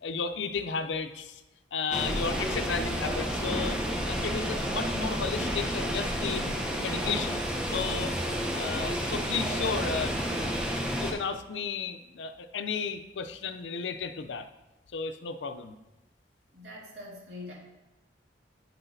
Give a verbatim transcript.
uh, your eating habits, uh, your exercising habits. So uh, it is much more holistic than just the medication. So, uh, so please, sure, uh, you can ask me uh, any question related to that. So it's no problem. That's that's great.